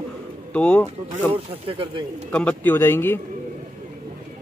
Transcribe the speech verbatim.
तो, तो कम, सस्ते कर देंगे, कम बत्ती हो जाएंगी।